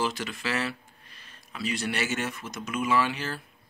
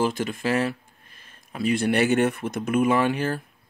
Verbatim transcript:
to the fan. I'm using negative with the blue line here.